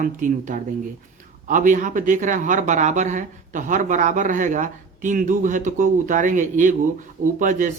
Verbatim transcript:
हम तीन उतार देंगे। अब यहाँ पे देख रहे हैं हर बराबर है, तो हर बराबर रहेगा, तीन दूग है तो को उतारेंगे एगो, ऊपर जैसे